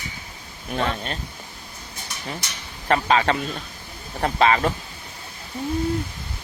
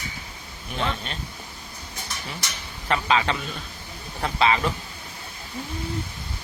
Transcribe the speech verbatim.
ไหนทำปากทำทำปากด้วย